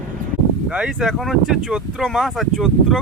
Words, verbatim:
guys এখন হচ্ছে চৈত্র মাস আর চৈত্র